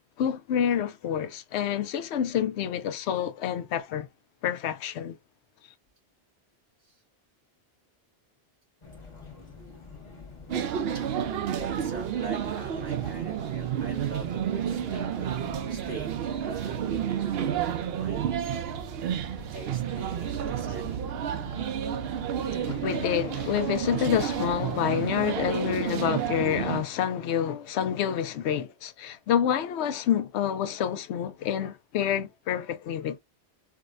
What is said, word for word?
Cookware, of course, and season simply with a salt and pepper. Perfection. Yeah, it sounds like uh, my kind of meal. I love roast steak, We did. We visited a small vineyard and learned about their uh, Sangil Sangiovese grapes. The wine was sm- uh, was so smooth and paired perfectly with.